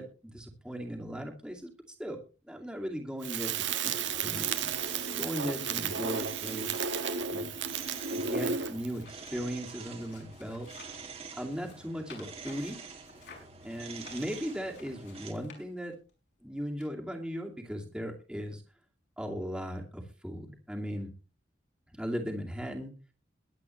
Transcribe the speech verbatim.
disappointing in a lot of places, but still, I'm not really going there to going there to enjoy a place, to get new experiences under my belt. I'm not too much of a foodie, and maybe that is one thing that you enjoyed about New York because there is a lot of food. I mean, I lived in Manhattan.